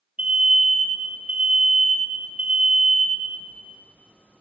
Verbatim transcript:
(no speech)